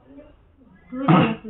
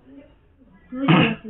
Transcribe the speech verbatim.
Two